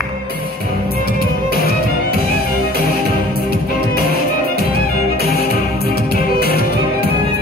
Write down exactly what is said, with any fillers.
(no speech)